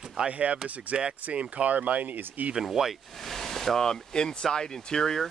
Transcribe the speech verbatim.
I have this exact same car. Mine is even white. Um, inside interior,